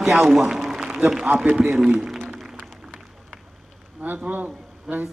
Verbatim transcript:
क्या हुआ जब आप पे प्रेयर हुई? मैं थोड़ा